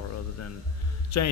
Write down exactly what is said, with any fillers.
rather than